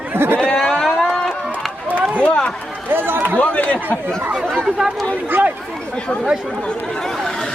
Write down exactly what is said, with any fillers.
Boa! Boa, beleza!